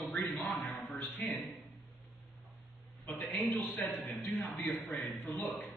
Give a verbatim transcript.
Reading on now in verse ten. But the angel said to them, "Do not be afraid, for look,